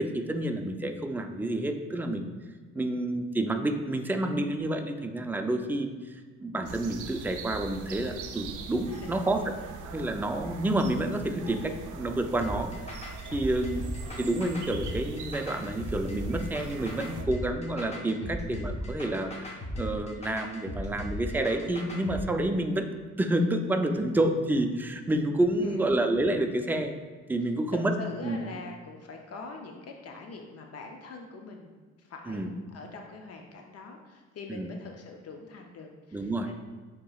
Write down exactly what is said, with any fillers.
thì tất nhiên là mình sẽ không làm cái gì hết, tức là mình mình chỉ mặc định mình sẽ mặc định nó như vậy nên thành ra là đôi khi bản thân mình tự trải qua và mình thấy là, ừ, đúng, nó khó thật, hay là nó nhưng mà mình vẫn có thể tìm cách nó vượt qua nó. Thì, ờ, thì đúng là, như kiểu là, cái giai đoạn mà, như kiểu là, mình mất xe nhưng mình vẫn cố gắng, gọi là, tìm cách để mà có thể là, ờ, làm để mà làm được cái xe đấy thì nhưng mà sau đấy mình vẫn tự tự bắt được thằng trộm thì mình cũng, gọi là, lấy lại được cái xe, thì mình cũng không Thực mất. sự á Ừm, là cũng phải có những cái trải nghiệm mà bản thân của mình phải ừm, ở trong cái hoàn cảnh đó thì mình ừm, mới thực sự trưởng thành được. đúng rồi. Nên